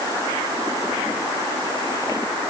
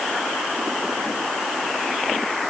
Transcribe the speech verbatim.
(no speech)